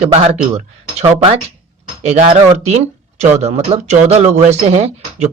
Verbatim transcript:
के बाहर की ओर। छः पाँच ग्यारह और तीन चौदह, मतलब चौदह लोग वैसे हैं जो